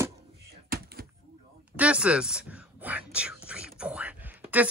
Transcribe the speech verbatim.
This is one, two, three, four. This